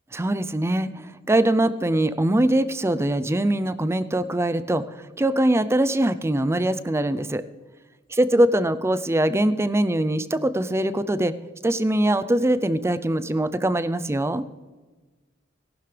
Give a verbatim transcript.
そうですね。ガイドマップに思い出エピソードや住民のコメントを加えると、共感や新しい発見が生まれやすくなるんです。季節ごとのコースや限定メニューに一言添えることで、親しみや訪れてみたい気持ちも高まりますよ。